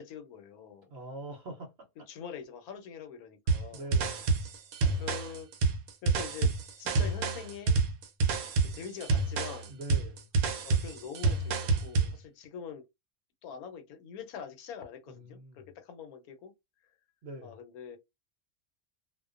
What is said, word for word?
찍은 거예요. 어. 그 주말에 이제 막 하루 종일 하고 이러니까. 네. 그 그래서 이제 진짜 현생에 데미지가 갔지만 네. 어 그래도 너무 재밌었고 사실 지금은 또 안 하고 있긴 이 회차를 아직 시작을 안 했거든요. 음. 그렇게 딱 한 번만 깨고. 네. 아 근데